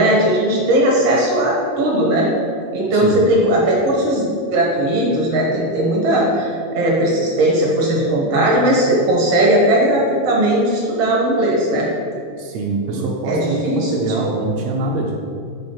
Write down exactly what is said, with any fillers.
internet, a gente tem acesso a tudo, né? Então, você Sim. tem até cursos gratuitos, né? Tem que ter muita é, persistência, força de vontade, mas você consegue até gratuitamente estudar o inglês, né? Sim, a pessoa É posta todo o difícil. material, não tinha nada de